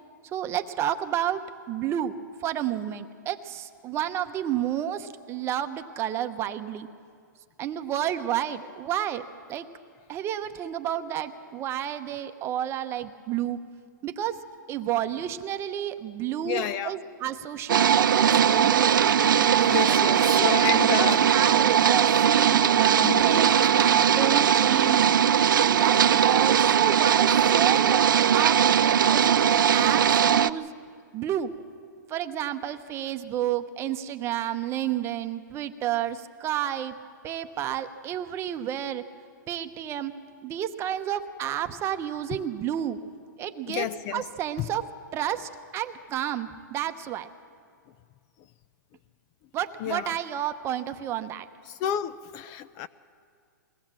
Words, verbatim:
So let's talk about blue for a moment. It's one of the most loved color widely and worldwide. Why? Like, have you ever think about that? Why they all are like blue? Because evolutionarily, blue Yeah, yeah. is associated with safety. Yes, yes. And The uh, sky, the sea, things that don't change. And that's also why so many apps, so many apps use blue. For example, Facebook, Instagram, LinkedIn, Twitter, Skype, PayPal, everywhere, Paytm. These kinds of apps are using blue. It gives yes, a yes. sense of trust and calm. That's why. What what Yeah. are your point of view on that? So